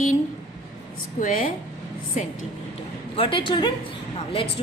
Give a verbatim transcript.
square centimeter. Got it, children? Now let's do